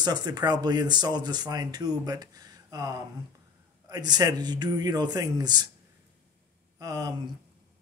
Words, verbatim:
stuff they probably installed just fine too, but um, I just had to do, you know, things um,